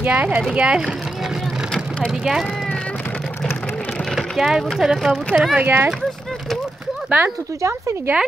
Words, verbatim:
Gel hadi gel. Hadi gel. Gel bu tarafa, bu tarafa gel. Ben tutacağım seni, gel.